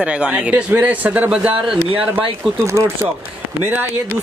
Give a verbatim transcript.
रहेगा। एड्रेस मेरा सदर बाजार नियर बाई कुतुब रोड चौक। मेरा ये